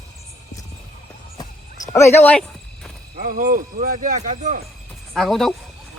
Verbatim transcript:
હવે જાવ ભાઈ. હા હો થોડા જે આ કાજો આ કહું જાઉં